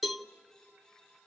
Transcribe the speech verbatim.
(no speech)